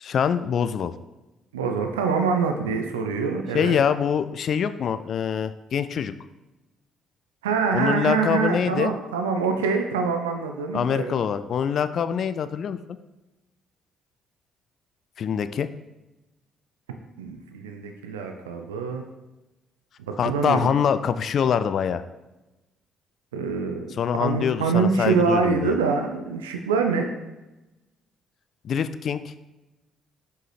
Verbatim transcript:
Sean Boswell. Bozma. Tamam, anlat bir soruyu. Şey Evet. ya bu şey yok mu? Ee, genç çocuk. Ha ha Onun ha lakabı ha. neydi? Tamam tamam, okey, tamam, anladım. Amerikalı olan. Onun lakabı neydi hatırlıyor musun? Filmdeki. Filmdeki lakabı Hatta hatırlamıyorum. Han'la kapışıyorlardı baya. Ee, Sonra Han Han, diyordu sana Han'ın bir şey saygı duydum vardı diye. da şıklar ne? Drift King,